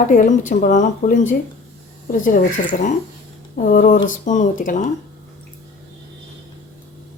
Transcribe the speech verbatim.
ஆட்டு எலுமிச்சம்பழம்லாம் புளிஞ்சு ஃப்ரிட்ஜில் வச்சுருக்கிறேன். ஒரு ஒரு ஸ்பூன் ஊற்றிக்கலாம்.